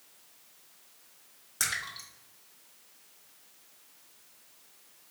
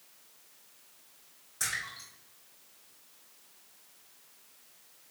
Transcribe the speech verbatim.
(no speech)